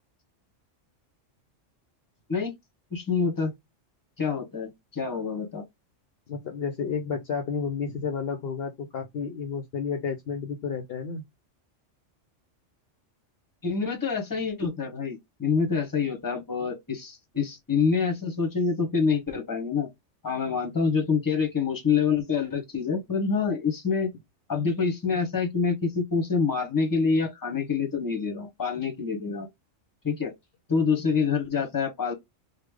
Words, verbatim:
नहीं, कुछ नहीं होता। क्या होता है, क्या होगा बताओ। मतलब जैसे एक बच्चा अपनी मम्मी से जब अलग होगा तो काफी इमोशनली अटैचमेंट भी तो रहता है ना। इनमें तो ऐसा ही होता है भाई। इनमें तो ऐसा ही होता है। अब इस इस इनमें ऐसा सोचेंगे तो फिर नहीं कर पाएंगे ना। हाँ मैं मानता हूँ जो तुम कह रहे हो कि इमोशनल लेवल पे अलग चीज है, पर हाँ इसमें, अब देखो इसमें ऐसा है कि मैं किसी को उसे मारने के लिए या खाने के लिए तो नहीं दे रहा हूँ, पालने के लिए दे रहा हूँ। ठीक है। तो वो दूसरे के घर जाता है, पाल